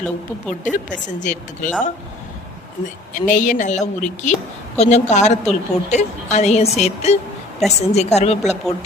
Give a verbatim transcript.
உப்பு போட்டு பிசைஞ்சு எடுத்துக்கலாம். நெய்யை நல்லா உருக்கி கொஞ்சம் காரத்தூள் போட்டு அதையும் சேர்த்து பிசைஞ்சு கருவேப்பிலை போட்டு